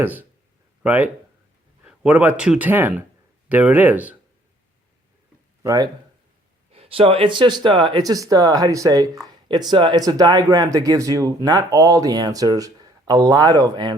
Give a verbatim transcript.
is, right? What about two ten? There it is, right? So it's just, uh, it's just, uh, how do you say? It's, uh, it's a diagram that gives you not all the answers, a lot of answers.